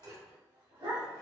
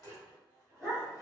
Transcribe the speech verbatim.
(no speech)